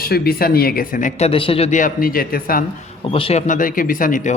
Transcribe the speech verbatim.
অবশ্যই ভিসা নিয়ে গেছেন। একটা দেশে যদি আপনি যেতে চান অবশ্যই আপনাদেরকে ভিসা নিতে হবে।